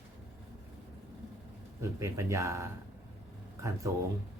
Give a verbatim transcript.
เป็นปัญญาขั้นสูง